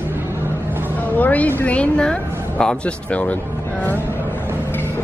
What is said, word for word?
Uh, what are you doing now? Oh, I'm just filming. Uh.